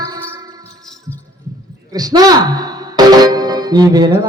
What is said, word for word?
కృష్ణ ఈ వేళ